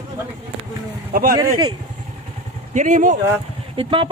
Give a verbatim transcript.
Apa? Jadi mo. It mga